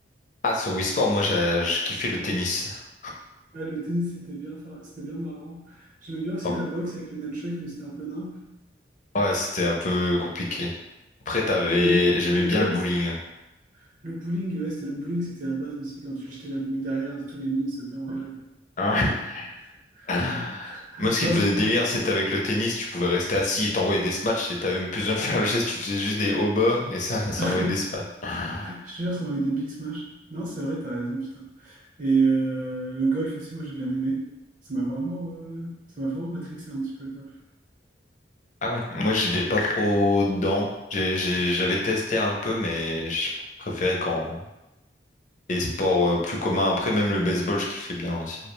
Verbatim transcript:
Ah, sur Wii Sport, moi, j'ai je kiffais le tennis. Ouais, le tennis, c'était bien, fa- c'était bien marrant. J'aimais bien aussi la Oh, boxe avec les nunchucks, mais c'était un peu nimp. ouais, c'était un peu compliqué. Après, Et t'avais... J'aimais bien le bowling. le bowling, ouais, c'était le bowling, c'était la base aussi. Quand tu jetais la boule derrière, tous les mines se faisaient enragés. Hein. Moi, ce qui me faisait Ouais, délire, c'était avec le tennis, tu pouvais rester assis et t'envoyer des smash, et t'avais même plus besoin de faire le geste, tu faisais juste des hauts bas, et ça, ça envoyait des smash. je te jure, ça envoyait des big smash. Non, c'est vrai, t'as raison, putain. Et euh, le golf aussi, moi j'ai bien aimé. Ça m'a vraiment, euh, ça m'a vraiment matrixé un petit peu le golf. Ah ouais, moi, j'étais pas trop dedans. J'ai- j'ai- J'avais testé un peu, mais je préférais quand... Les sports euh, plus communs, après même le baseball, je kiffais bien aussi.